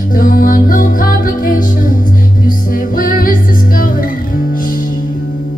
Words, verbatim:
Don't want no complications. You say, where is this going?